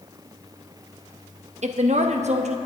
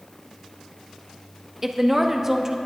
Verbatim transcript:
If the Northern Soldier